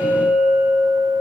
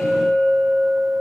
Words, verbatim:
(no speech)